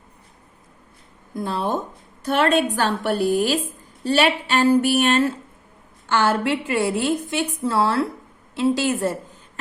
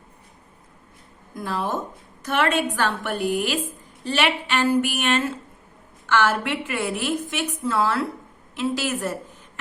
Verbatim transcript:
Now, third example is, let n be an arbitrary fixed non-integer